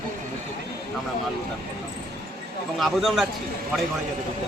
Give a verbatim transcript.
মুখ্যমন্ত্রীকে আমরা মাল্যদান করলাম এবং আবেদন রাখছি ঘরে ঘরে যাতে